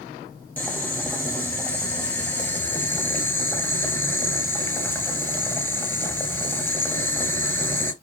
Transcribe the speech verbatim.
(no speech)